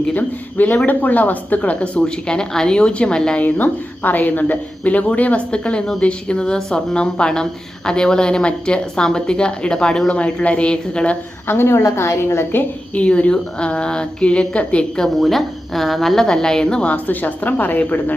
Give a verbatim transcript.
എങ്കിലും വിലപിടിപ്പുള്ള വസ്തുക്കളൊക്കെ സൂക്ഷിക്കാൻ അനുയോജ്യമല്ല എന്നും പറയുന്നുണ്ട്. വില കൂടിയ വസ്തുക്കൾ എന്ന് ഉദ്ദേശിക്കുന്നത് സ്വർണം, പണം, അതേപോലെ തന്നെ മറ്റ് സാമ്പത്തിക ഇടപാടുകളുമായിട്ടുള്ള രേഖകൾ, അങ്ങനെയുള്ള കാര്യങ്ങളൊക്കെ ഈ ഒരു കിഴക്ക് തെക്ക് മൂല നല്ലതല്ല എന്ന് വാസ്തുശാസ്ത്രം പറയപ്പെടുന്നുണ്ട്.